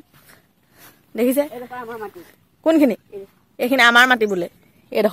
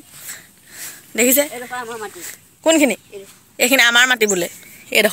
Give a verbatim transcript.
দেখিছে কোনখিনি এইখিনি আমাৰ মাটি বোলে